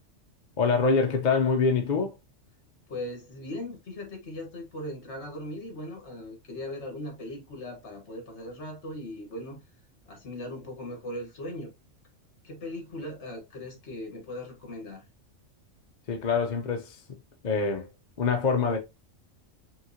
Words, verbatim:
Hola Roger, ¿qué tal? Muy bien, ¿y tú? Pues bien, fíjate que ya estoy por entrar a dormir y bueno, ah, quería ver alguna película para poder pasar el rato y bueno, asimilar un poco mejor el sueño. ¿Qué película ah, crees que me puedas recomendar? Sí, claro, siempre es eh, una forma de